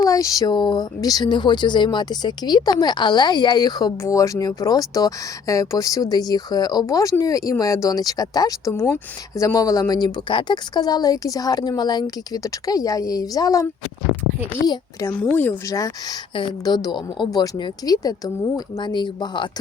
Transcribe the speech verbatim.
Що більше не хочу займатися квітами, але я їх обожнюю, просто повсюди їх обожнюю, і моя донечка теж, тому замовила мені букетик, сказала, якісь гарні маленькі квіточки, я її взяла і прямую вже додому. Обожнюю квіти, тому в мене їх багато.